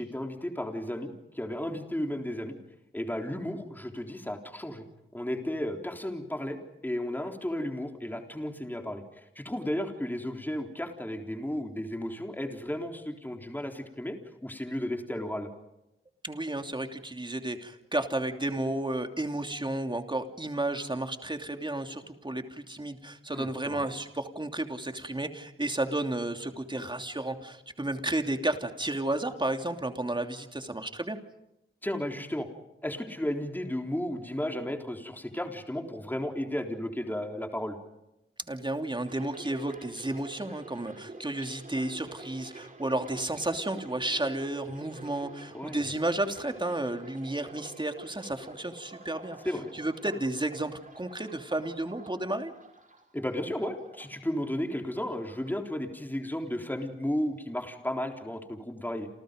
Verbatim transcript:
été invité par des amis, qui avaient invité eux-mêmes des amis et bah, l'humour, je te dis, ça a tout changé. On était, heu, personne parlait et on a instauré l'humour et là, tout le monde s'est mis à parler. Tu trouves d'ailleurs que les objets ou cartes avec des mots ou des émotions aident vraiment ceux qui ont du mal à s'exprimer ou c'est mieux de rester à l'oral? Oui, hein, c'est vrai qu'utiliser des cartes avec des mots, euh, émotions ou encore images, ça marche très très bien, hein, surtout pour les plus timides. Ça donne Mmh, c'est vraiment vrai. un support concret pour s'exprimer et ça donne euh, ce côté rassurant. Tu peux même créer des cartes à tirer au hasard, par exemple, hein, pendant la visite, ça, ça marche très bien. Tiens, bah, justement, est-ce que tu as une idée de mots ou d'images à mettre sur ces cartes justement pour vraiment aider à débloquer de la la parole? Eh bien oui, hein, des mots qui évoquent des émotions, hein, comme euh, curiosité, surprise, ou alors des sensations, tu vois, chaleur, mouvement, ou Ouais, des images abstraites, hein, euh, lumière, mystère, tout ça, ça fonctionne super bien. c'est vrai. Tu veux peut-être des exemples concrets de familles de mots pour démarrer? Et bah, bien sûr, ouais. Si tu peux m'en donner quelques-uns, heu, je veux bien, tu vois, des petits exemples de familles de mots qui marchent pas mal, tu vois, entre groupes variés.